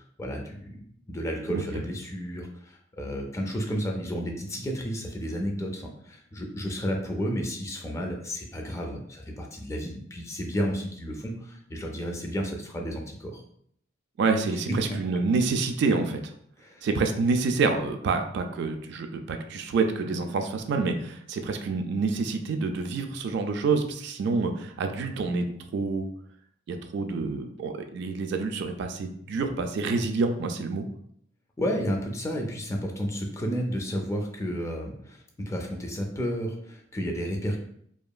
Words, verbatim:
Voilà, du de l'alcool sur les OK. blessures, heu, plein de choses comme ça. Ils auront des petites cicatrices, ça fait des anecdotes, enfin, je je serai là pour eux, mais s'ils se font mal, c'est pas grave, ça fait partie de la vie. Puis c'est bien aussi qu'ils le font et je leur dirai: «C'est bien, ça te fera des anticorps». Ouais, c'est c'est presque une nécessité, en fait. C'est presque nécessaire, heu, pas pas que tu je pas que tu souhaites que des enfants se fassent mal, mais c'est presque une nécessité de de vivre ce genre de choses, parce que sinon, heu, adulte, on est trop il y a trop de bon, les les adultes seraient pas assez durs, pas assez résilients, moi, c'est le mot. Ouais, il y a un peu de ça et puis c'est important de se connaître, de savoir que, heu, on peut affronter sa peur, qu'il y a des répercussions